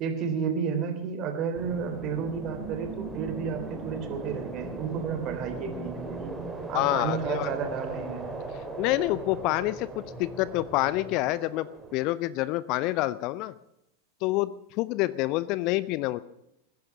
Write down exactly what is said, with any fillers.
एक चीज़ ये भी है ना कि अगर पेड़ों की बात करें तो पेड़ भी आपके थोड़े छोटे रह गए हैं, उनको थोड़ा बढ़ाइए कहीं न कहीं। आप हाँ, पानी बहुत अगर ज़्यादा डाल रहे हैं। नहीं नहीं, वो पानी से कुछ दिक्कत नहीं। वो पानी क्या है, जब मैं पेड़ों के जड़ में पानी डालता हूँ ना, तो वो थूक देते हैं, बोलते हैं नहीं पीना मुझे।